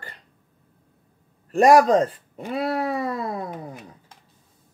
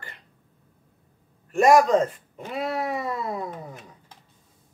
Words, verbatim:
Lovers. Mm.